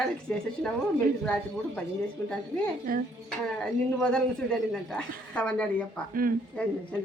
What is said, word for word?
చేసేసినాము మీరు రాత్రి కూడా భజన చేసుకుంటా నిన్ను వదలని చూడనిందంట అవన్నీ అడిగప్ప